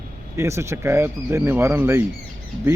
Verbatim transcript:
ਇਸ ਸ਼ਿਕਾਇਤ ਦੇ ਨਿਵਾਰਨ ਲਈ